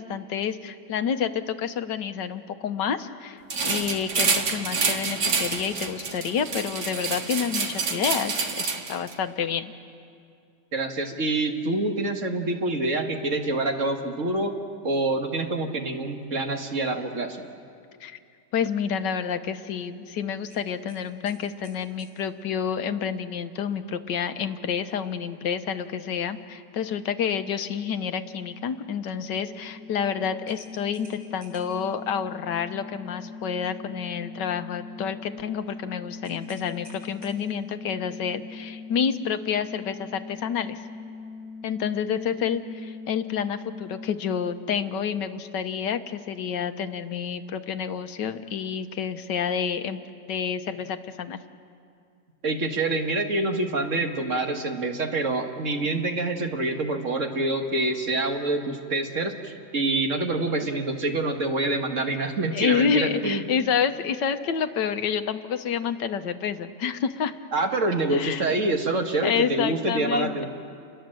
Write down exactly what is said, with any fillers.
bastantes planes, ya te toca es organizar un poco más, eh, qué es lo que más te beneficiaría y te gustaría, pero de verdad tienes muchas ideas, eso está bastante bien. Gracias. ¿Y tú tienes algún tipo de idea que quieres llevar a cabo a futuro o no tienes como que ningún plan así a largo plazo? Pues mira, la verdad que sí, sí me gustaría tener un plan que es tener mi propio emprendimiento, mi propia empresa o mini empresa, lo que sea. Resulta que yo soy ingeniera química, entonces la verdad estoy intentando ahorrar lo que más pueda con el trabajo actual que tengo porque me gustaría empezar mi propio emprendimiento que es hacer mis propias cervezas artesanales. Entonces ese es el, el plan a futuro que yo tengo y me gustaría que sería tener mi propio negocio y que sea de, em- de cerveza artesanal. Hey, qué chévere. Mira que yo no soy fan de tomar cerveza, pero ni bien tengas ese proyecto, por favor, te pido que sea uno de tus testers. Y no te preocupes, si me intoxico no te voy a demandar ni nada. Mentira, mentira. Y, y sabes, y sabes qué es lo peor, que yo tampoco soy amante de la cerveza. Ah, pero el negocio está ahí, eso es lo chévere, que te guste, te llama la Exactamente. atención.